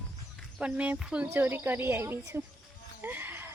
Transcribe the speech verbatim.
પણ મેં ફૂલ ચોરી કરી આવી છું.